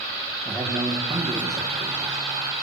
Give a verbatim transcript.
I have known hundreds of people